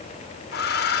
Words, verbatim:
(no speech)